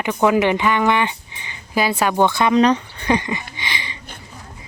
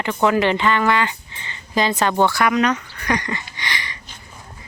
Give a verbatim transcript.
ทุกคนเดินทางมาเพื่อนสาวบัวค่ำเนาะ